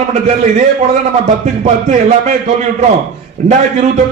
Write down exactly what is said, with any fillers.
தேர்தல் இதே போலதான் நம்ம பத்துக்கு பத்து எல்லாமே தோல்வி விட்டுறோம். ரெண்டாயிரத்தி இருபத்தி